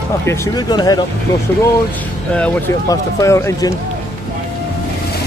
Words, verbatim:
Okay, so we're going to head up across the road, uh, once we get past the fire engine.